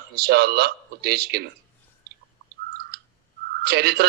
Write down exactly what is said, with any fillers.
ഇൻഷാ അല്ലാഹ് ഉദ്ദേശിക്കുന്നത്. ചരിത്ര